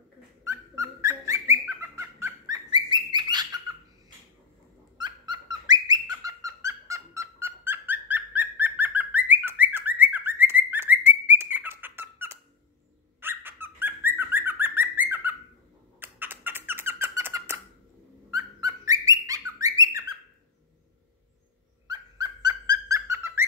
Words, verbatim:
(no speech)